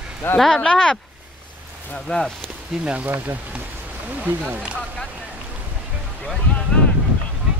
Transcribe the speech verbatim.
Lahap, lahap. Lahap, lahap. Sini aku rasa. Sini.